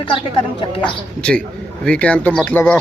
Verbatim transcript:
ਕਰਕੇ ਕਦਮ ਚੱਕਿਆ ਜੀ। ਵੀਕਐਂਡ ਤੋਂ ਮਤਲਬ